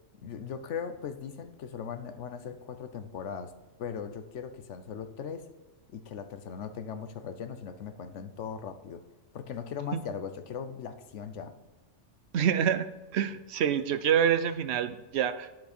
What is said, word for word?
Yo, yo creo, pues dicen que solo van, a- van a ser cuatro temporadas, pero yo quiero que sean solo tres y que la tercera no tenga mucho relleno, sino que me cuenten todo rápido. Porque no quiero más diálogos, yo quiero la acción ya. Sí, yo quiero ver ese final ya.